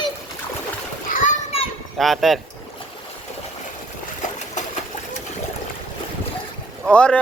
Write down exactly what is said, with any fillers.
હા તર ઓર